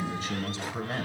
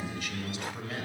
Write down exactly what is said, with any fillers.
the achievements of per minute.